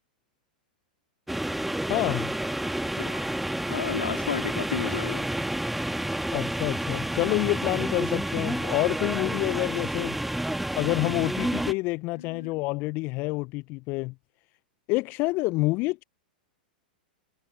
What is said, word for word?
Ah, अच्छा अच्छा, चलो ये प्लान कर सकते हैं। और कोई मूवी अगर जैसे, अगर हम ओटीटी पे ही देखना चाहें जो ऑलरेडी है ओटीटी पे, एक शायद मूवी है